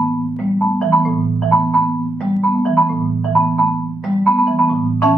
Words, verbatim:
(no speech)